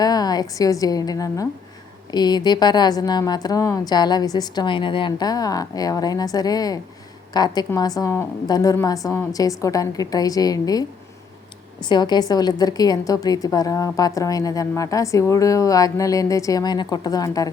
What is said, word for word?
Excuse చేయండి నన్ను. ఈ దీపారాధన మాత్రం చాలా విశిష్టమైనది అంట. ఎవరైనా సరే కార్తీక మాసం ధనుర్మాసం చేసుకోవడానికి ట్రై చేయండి. శివకేశవులిద్దరికీ ఎంతో ప్రీతి పాత్రమైనది అనమాట. శివుడు ఆజ్ఞ లేనిదే చేయమైన కుట్టదు అంటారు.